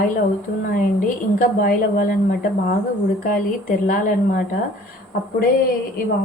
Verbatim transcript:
Boil అవుతున్నాయండి. ఇంకా boil అవ్వాలన్నమాట. బాగా ఉడకాలి, తెరలాలన్నమాట. అప్పుడే ఇవి